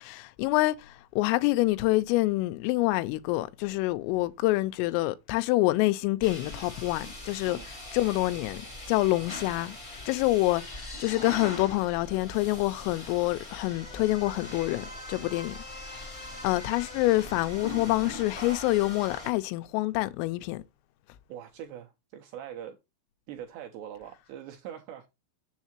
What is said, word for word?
因为我还可以给你推荐另外一个，就是我个人觉得它是我内心电影的 top one， 就是这么多年叫龙虾，这是我就是跟很多朋友聊天推荐过很多很推荐过很多人这部电影。呃，它是反乌托邦式黑色幽默的爱情荒诞文艺片。哇，这个这个 flag 立得太多了吧？这这